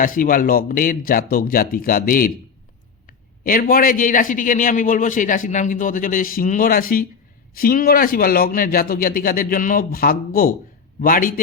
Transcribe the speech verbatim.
রাশি বা লগ্নের জাতক জাতিকাদের। এরপরে যেই রাশিটিকে নিয়ে আমি বলবো সেই রাশির নাম কিন্তু হতে চলেছে সিংহ রাশি। সিংহ রাশি বা লগ্নের জাতক জাতিকাদের জন্য ভাগ্য বাড়িতে